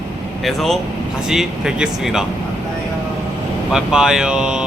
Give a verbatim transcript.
에서 다시 뵙겠습니다. 만나요. 빠이빠이요.